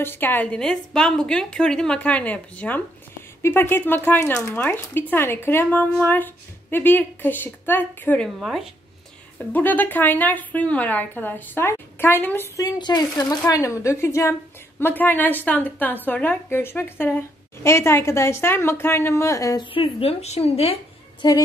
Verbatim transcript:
Hoş geldiniz. Ben bugün körili makarna yapacağım. Bir paket makarnam var. Bir tane kremam var. Ve bir kaşık da körüm var. Burada da kaynar suyum var arkadaşlar. Kaynamış suyun içerisine makarnamı dökeceğim. Makarna haşlandıktan sonra görüşmek üzere. Evet arkadaşlar, makarnamı e, süzdüm. Şimdi tereyağı